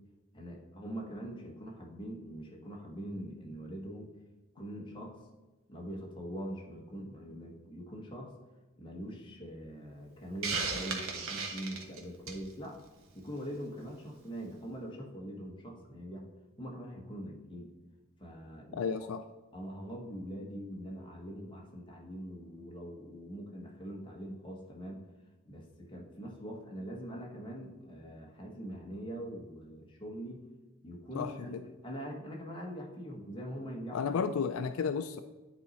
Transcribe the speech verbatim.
انا هم كمان مش هيكونوا حابين مش هيكونوا حابين ان ان والدهم يكون شخص ما بيتطورش، ما يكون ما ما يكون شخص ملوش آه، كارير كويس، مفيش ليه مستقبل كويس. لا، يكون والدهم كمان شخص ناجح. هم لو شافوا والدهم شخص ناجح، هم كمان هيكونوا ناجحين. فاللي ايوه هو صح. انا هربي ولادي وان انا اعلمهم احسن تعليم، ولو ممكن ادخلهم تعليم خاص تمام. بس كان في نفس الوقت انا لازم انا كمان آه، حياتي المهنيه وشغلي يكون صح انا كده. انا انا كمان انجح فيهم زي ما هم ينجحوا انا فيا. برضو انا كده بص،